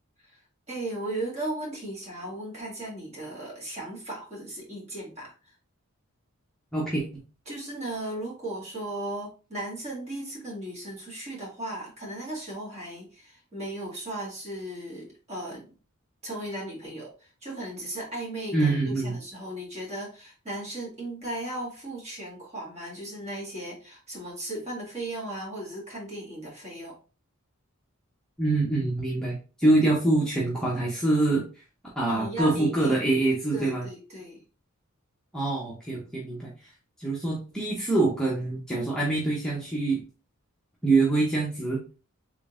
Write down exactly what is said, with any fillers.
哎，我有一个问题想要问，看一下你的想法或者是意见吧。OK，就是呢，如果说男生第一次跟女生出去的话，可能那个时候还没有算是呃成为男女朋友，就可能只是暧昧的对象的嗯嗯，时候，你觉得男生应该要付全款吗？就是那一些什么吃饭的费用啊，或者是看电影的费用？嗯嗯，明白，就一定要付全款，还是啊、你要 各付各的 A A？A 制，对对吗？对对。哦，OK OK，明白。就是说，第一次我跟假如说暧昧对象去约会这样子，